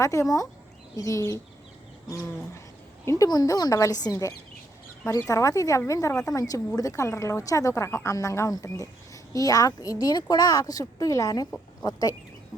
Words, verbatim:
తర్వాతేమో ఇది ఇంటి ముందు ఉండవలసిందే. మరి తర్వాత ఇది అవ్విన తర్వాత మంచి బూడిద కలర్లో వచ్చి అదొక రకం అందంగా ఉంటుంది. ఈ ఆకు దీనికి కూడా ఆకు చుట్టూ ఇలానే వస్తాయి